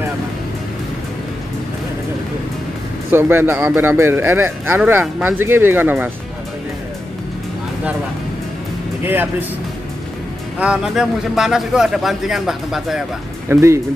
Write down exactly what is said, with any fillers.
Sampai tak hampir-hampir. Enek anu ra, mancingnya piye kono, Mas? Lancar, Pak. Iki habis ah, nanti musim panas itu ada pancingan, Pak, tempat saya, Pak. Endi?